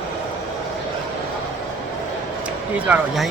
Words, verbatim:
ပြေးကြတော့ရိုင်း